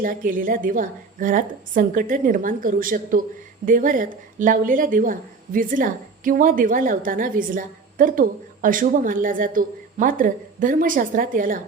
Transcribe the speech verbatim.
केलेला दिवा घरात संकट निर्माण करू शकतो. देव्हाऱ्यात लावलेला दिवा विझला किंवा दिवा लावताना विझला तर तो अशुभ मानला जातो. मात्र धर्मशास्त्रात याला